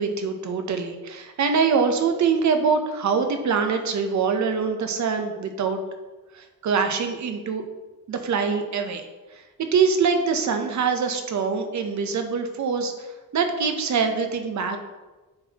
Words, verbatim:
with you totally. And I also think about how the planets revolve around the sun without crashing into the flying away. It is like the sun has a strong invisible force that keeps everything back